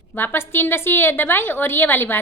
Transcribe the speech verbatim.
वापस तीन रस्सी दबाई और ये वाली बात